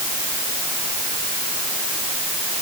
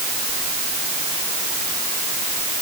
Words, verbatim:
(no speech)